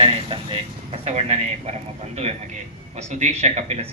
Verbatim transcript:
ತಂದೆ ಬಸವಣ್ಣನೇ ಪರಮ ಬಂಧು ಎಮಗೆ ವಸುದೇಶ ಕಪಿಲ